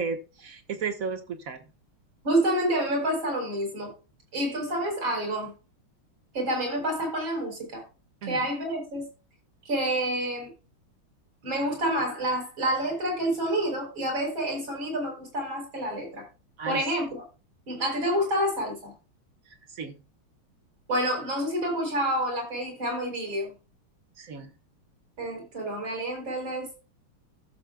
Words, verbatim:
Estoy solo escuchar. Justamente a mí me pasa lo mismo. Y tú sabes algo que también me pasa con la música, que uh-huh. hay veces que me gusta más la, la letra que el sonido, y a veces el sonido me gusta más que la letra. Por Ay, ejemplo, ¿a ti te gusta la salsa? Sí. Bueno, no sé si te he escuchado la que se llama Idilio. Sí. Eh, tú no me alientes el des...